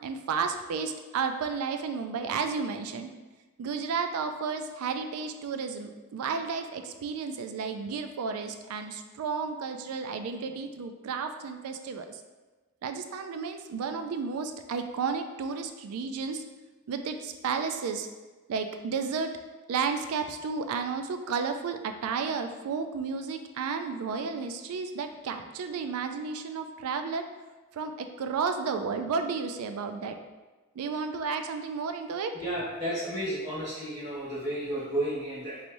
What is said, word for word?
and fast-paced urban life in Mumbai, as you mentioned. Gujarat offers heritage tourism, wildlife experiences like Gir Forest, and strong cultural identity through crafts and festivals. Rajasthan remains one of the most iconic tourist regions with its palaces like desert landscapes too, and also colorful attire, folk music, and royal histories that capture the imagination of traveler from across the world. What do you say about that? Do you want to add something more into it? Yeah, that's amazing. Honestly, you know, the way you're going and the